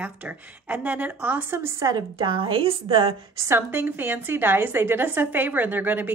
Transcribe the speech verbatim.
after. And then an awesome set of dies, the Something Fancy dies. They did us a favor and they're going to be